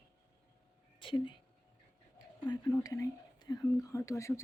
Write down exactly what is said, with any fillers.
ছেলে আর এখনো ওঠে নাই। এখন ঘর দুয়ার সব